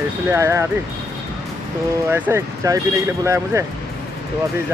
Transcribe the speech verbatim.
इसलिए आया है अभी। तो ऐसे चाय पीने के लिए बुलाया मुझे, तो अभी